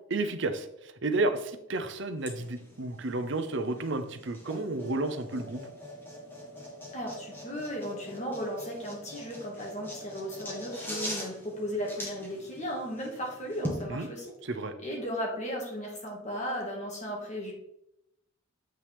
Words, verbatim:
et efficace. Et d'ailleurs, si personne n'a d'idée ou que l'ambiance retombe un petit peu, comment on relance un peu le groupe? Alors tu peux éventuellement relancer avec un petit jeu, comme par exemple tirer au sort une option, euh, proposer la première idée qui vient, hein, même farfelu, hein, ça marche Mmh, aussi. c'est vrai. Et de rappeler un souvenir sympa d'un ancien imprévu.